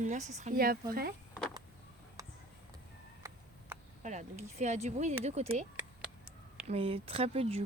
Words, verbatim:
Là, ce sera le Et après point. Voilà, donc il fait du bruit des deux côtés. Mais très peu du